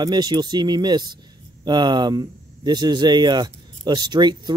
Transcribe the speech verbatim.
I miss, you'll see me miss. Um, this is a, uh, a straight through.